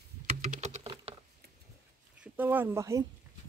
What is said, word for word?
Şurada var mı bakayım?